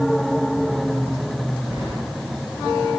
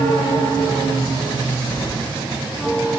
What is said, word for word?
(no speech)